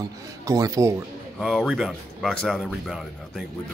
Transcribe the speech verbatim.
going forward. Uh, rebounding, box out and rebounding. I think with the